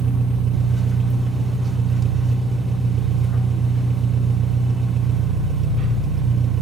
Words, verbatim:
(no speech)